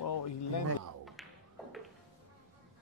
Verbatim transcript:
Well, he landed. Wow.